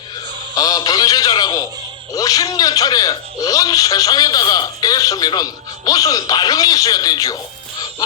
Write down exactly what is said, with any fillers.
어, 범죄자라고 오십 년 차례 온 세상에다가 애쓰면은 무슨 반응이 있어야 되죠.